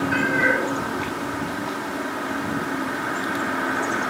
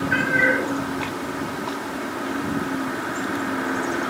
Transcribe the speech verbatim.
(no speech)